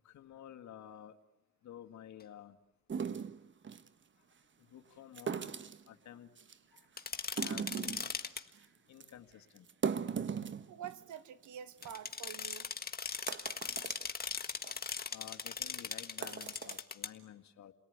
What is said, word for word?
Kumol, uh, though my uh, Guacamole attempt have been inconsistent. What's the trickiest part for you? Uh, getting the right balance of lime and salt.